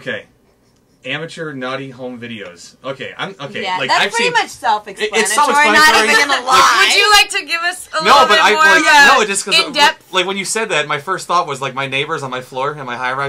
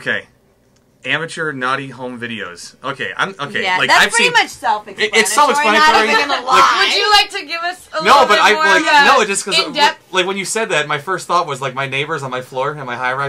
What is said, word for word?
Okay. Amateur naughty home videos. Okay, I'm okay. Yeah, like that's I've pretty seen, much self-explanatory. It's self-explanatory. Not even a lie. Would you like to give us a no, little but bit I more like, no, just because like when you said that, my first thought was like my neighbors on my floor in my high-rise.